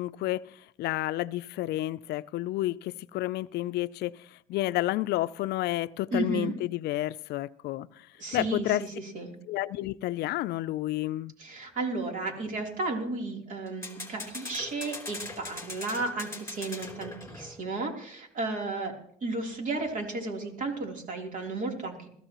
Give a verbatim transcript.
Comunque la la differenza, ecco. Lui che sicuramente invece viene dall'anglofono è totalmente Mh-mh. diverso, ecco. Beh, Sì, sì, potresti sì, sì. insegnargli l'italiano a lui. Allora, in realtà lui, uhm, capisce e parla, anche se non tantissimo. Uhm, lo studiare francese così tanto lo sta aiutando molto anche